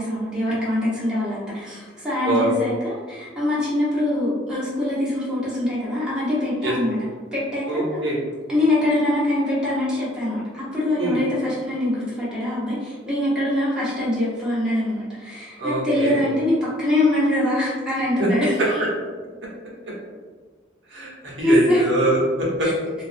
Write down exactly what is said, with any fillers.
అసలుంటే ఎవరి కాంటాక్ట్స్ ఉంటే వాళ్ళంతా. సో, యాడ్ ఓహో! చేశాక మా చిన్నప్పుడు ఆహ్, స్కూల్‌లో తీసిన ఫోటోస్ ఉంటాయి కదా! అవన్నీ పెట్టా యెస్. అనమాట. పెట్టాక ఓకే. నేనెక్కడున్నా నాకు కనిపెట్టు అన్నట్టు చెప్పా అనమాట. అప్పుడు హ్మ్. ఎవరైతే ఫస్ట్ నన్ను గుర్తుపట్టాడో ఆ అబ్బాయి నేనెక్కడున్నా ఫస్ట్ అది జెప్పు అన్నాడనమాట. నాకు ఓకే. తెలియదు అంటే నీ పక్కనే ఉన్నాను గదా! అని అంటున్నాడు. అయ్యయ్యో!